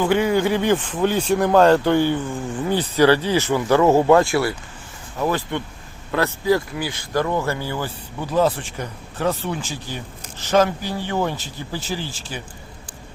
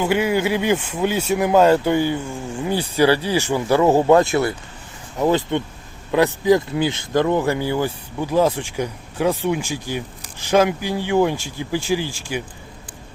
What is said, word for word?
Грибів в лісі немає, то і в місті радієш, вон дорогу бачили. А ось тут проспект між дорогами, і ось, будь ласочка, красунчики, шампіньйончики, печерички.